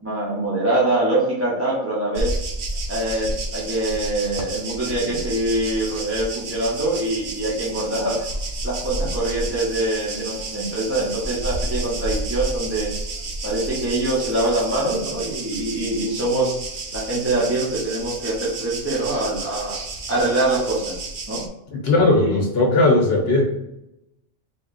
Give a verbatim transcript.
más moderada, lógica, tal, pero a la vez eh, hay que, el mundo tiene que seguir eh, funcionando y, y hay que engordar las cuentas corrientes de, de nuestras empresas. Entonces es una especie de contradicción donde parece que ellos se lavan las manos, ¿no? y, y, y somos la gente de a pie que tenemos que hacer frente, ¿no? a, a, a arreglar las cosas, ¿no? Claro, nos toca a los de a pie.